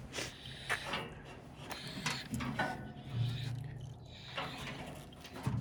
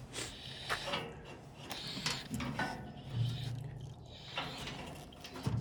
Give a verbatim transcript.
(no speech)